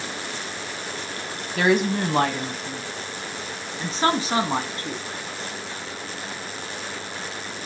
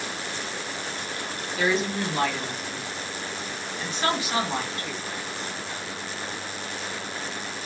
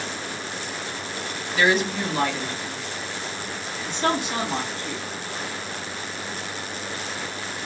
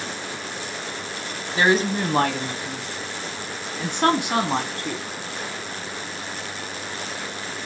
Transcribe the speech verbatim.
There is moonlight in the field, and some sunlight too.